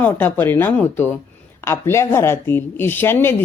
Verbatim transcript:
मोठा परिणाम होतो. आपल्या घरातील ईशान्य